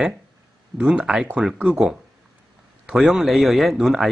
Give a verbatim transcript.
눈 아이콘을 끄고 도형 레이어의 눈 아이콘